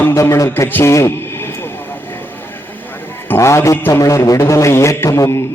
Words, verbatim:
தமிழர் கட்சியும் ஆதித்தமிழர் விடுதலை இயக்கமும்